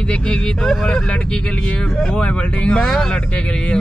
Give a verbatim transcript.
देखेगी तो लड़की के लिए वो है बिल्डिंग, लड़के के लिए